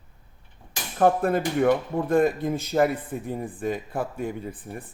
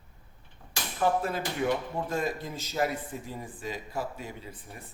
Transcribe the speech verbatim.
Katlanabiliyor. Burada geniş yer istediğinizde katlayabilirsiniz.